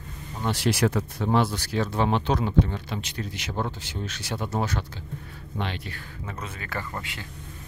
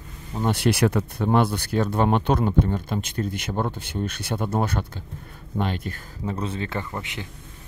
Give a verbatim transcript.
У нас есть этот маздовский эр два мотор, например, там четыре тысячи оборотов всего и шестьдесят одна лошадка на этих, на грузовиках вообще.